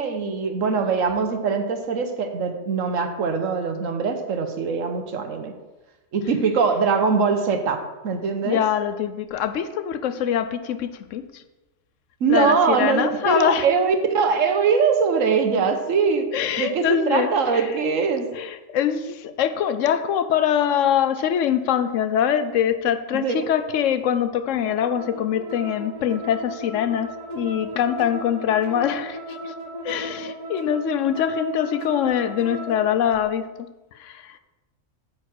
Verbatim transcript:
y bueno, veíamos diferentes series que de, no me acuerdo de los nombres, pero sí veía mucho anime. Y típico Dragon Ball Z, ¿me entiendes? Ya, lo típico. ¿Has visto por casualidad Pichi Pichi Pitch? No, no, no, he oído, he oído sobre ella, sí. ¿De qué no se sé. trata? ¿De qué es? Es, es como, ya es como para serie de infancia, ¿sabes? De estas tres sí. chicas que cuando tocan el agua se convierten en princesas sirenas y cantan contra el mar. Y no sé, mucha gente así como de, de nuestra edad la ha visto.